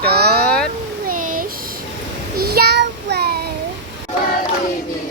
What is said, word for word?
Dot.